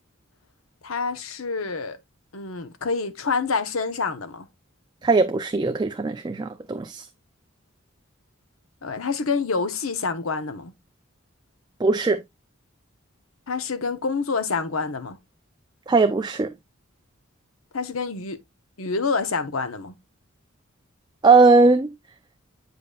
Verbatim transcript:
它是嗯可以穿在身上的吗？它也不是一个可以穿在身上的东西。呃，它是跟游戏相关的吗？不是，它是跟工作相关的吗？它也不是。它是跟娱娱乐相关的吗？嗯，